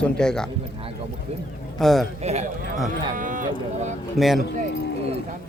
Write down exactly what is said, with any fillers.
สนใจกะเออแมน